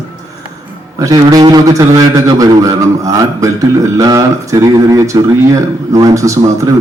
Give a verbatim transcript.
പക്ഷെ എവിടെയെങ്കിലുമൊക്കെ ചെറുതായിട്ടൊക്കെ വരും. കാരണം ആ ബെൽറ്റിൽ എല്ലാ ചെറിയ ചെറിയ ചെറിയ നുവാൻസസ് മാത്രമേ